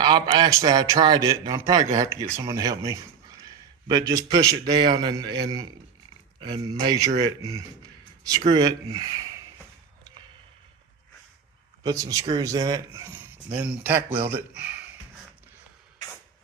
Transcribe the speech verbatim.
I actually I tried it, and I'm probably gonna have to get someone to help me. But just push it down and and and measure it and screw it and put some screws in it, and then tack weld it.